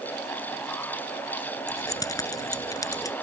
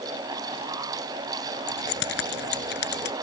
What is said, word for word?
(no speech)